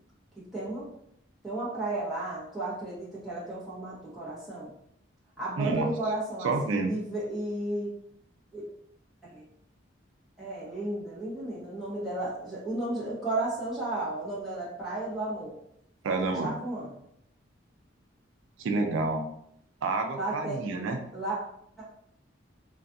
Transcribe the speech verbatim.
Que tem uma, tem uma praia lá, tu acredita que ela tem o formato do coração? A banda do Nossa, coração, só assim, vendo. e, e, é, é linda, linda, linda. O nome dela, já- o nome, de- coração já, o nome dela é Praia do Amor, Pra dar em uma... Jacumã. Que legal. A água Lá tem, clarinha, né? lá